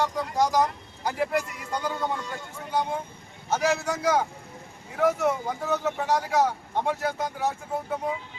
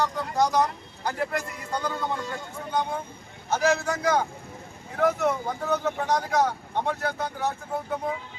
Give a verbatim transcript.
కాదా అని చెప్పేసి ఈ సందర్భంగా మనం ప్రశ్నిస్తున్నాము. అదేవిధంగా ఈరోజు వంద రోజుల ప్రణాళిక అమలు చేస్తోంది రాష్ట్ర ప్రభుత్వము.